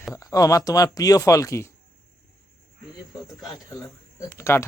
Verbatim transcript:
ও মা, তোমার প্রিয় ফল কি? কাঁঠাল।